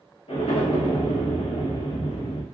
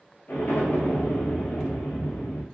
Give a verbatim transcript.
(no speech)